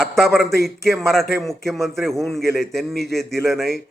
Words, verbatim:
आत्तापर्यंत इतके मराठे मुख्यमंत्री होऊन गेले, त्यांनी जे दिलं नाही